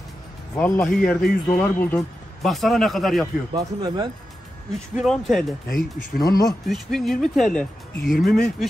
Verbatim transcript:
Vallahi yerde yüz dolar buldum. Baksana ne kadar yapıyor. Bakın hemen. üç bin on TL. Ney? üç bin on mu? üç bin yirmi TL. yirmi mi? üç